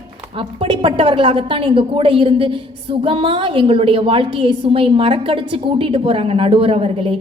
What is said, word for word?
அப்படிப்பட்டவர்களாகத்தான் எங்கள் கூட இருந்து சுகமாக எங்களுடைய வாழ்க்கையை சுமை மறக்கடிச்சு கூட்டிகிட்டு போகிறாங்க நடுவர் அவர்களே.